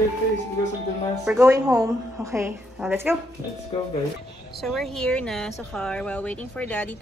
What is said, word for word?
Because of the mask. We're going home. Okay, now let's go. Let's go, guys. So we're here na sa car while waiting for Daddy